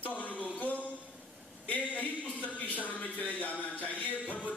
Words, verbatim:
सब लोगों को एक ही पुस्तक की शरण में चले जाना चाहिए। भगवत